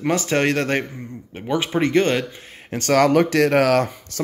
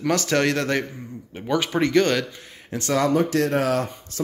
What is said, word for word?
must tell you that they, it works pretty good. And so I looked at uh, some